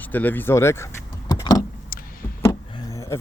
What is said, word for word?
telewizorek.